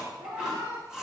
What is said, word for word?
(no speech)